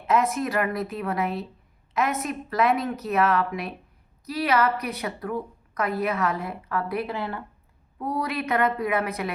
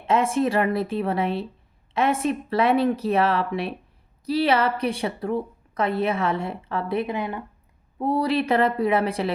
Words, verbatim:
ऐसी रणनीति बनाई, ऐसी प्लानिंग किया आपने कि आपके शत्रु का ये हाल है। आप देख रहे हैं ना, पूरी तरह पीड़ा में चले